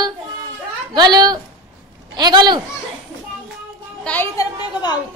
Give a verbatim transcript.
गोलू ए गोलू ताई तरफ देखो बाबू।